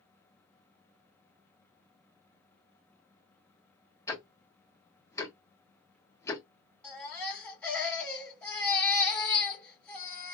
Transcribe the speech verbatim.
(no speech)